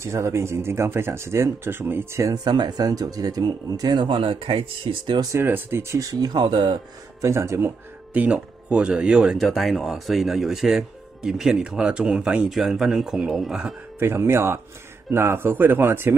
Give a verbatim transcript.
介绍的变形金刚分享时间，这是我们一千三百三十九期的节目。我们今天的话呢，开启 Steel Series 第七十一号的分享节目 Dino， 或者也有人叫 Dino 啊，所以呢，有一些影片里头它的中文翻译居然翻成恐龙啊，非常妙啊。那和会的话呢，前面